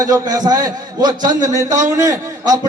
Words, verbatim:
जो पैसा है वो चंद नेताओं ने अपने